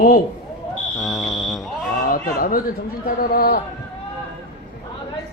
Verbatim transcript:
오! 아, 자, 나머지는 정신 차려라.